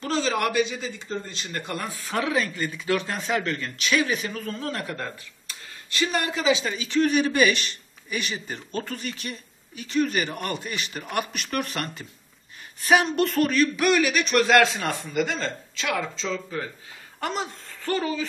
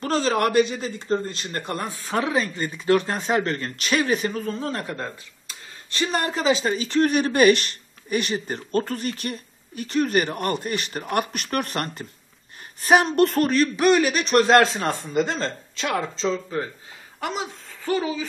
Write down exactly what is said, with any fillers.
Buna göre A B C D dikdörtgen içinde kalan sarı renkli dikdörtgensel bölgenin çevresinin uzunluğu ne kadardır? Şimdi arkadaşlar iki üzeri beş eşittir otuz iki, iki üzeri altı eşittir altmış dört santim. Sen bu soruyu böyle de çözersin aslında değil mi? Çarp çarp böyle. Ama soru